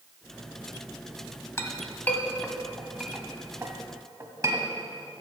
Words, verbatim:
(no speech)